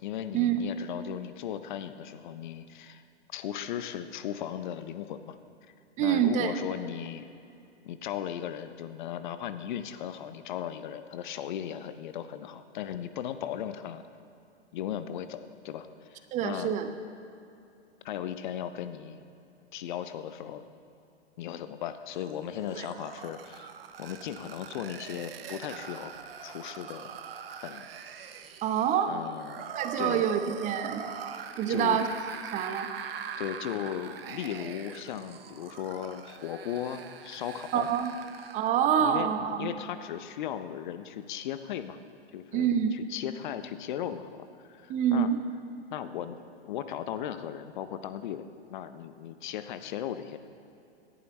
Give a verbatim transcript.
因为你你也知道，就是你做餐饮的时候，你厨师是厨房的灵魂嘛。那如果说你你招了一个人，就哪哪怕你运气很好，你招到一个人，他的手艺也很也都很好，但是你不能保证他永远不会走，对吧？是的，是的。他有一天要跟你提要求的时候，你要怎么办？所以我们现在的想法是，我们尽可能做那些不太需要厨师的餐饮。哦，那就有一点不知道啥了。对，就例如像比如说火锅、烧烤。哦。因为因为它只需要人去切配嘛，就是去切菜、去切肉就好了。嗯。那那我我找到任何人，包括当地人，那你你切菜切肉这些，